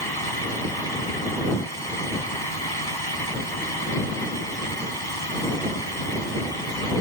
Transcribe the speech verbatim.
(no speech)